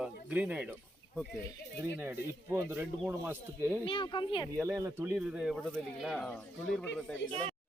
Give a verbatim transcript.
Green ಐಡ್. Okay green ஐடு இப்போ இந்த ரெண்டு மூணு மாசத்துக்கு இந்த இலையெல்லாம் துளிர் விடுறது இல்லைங்களா, துளிர் விடுற டைம்ல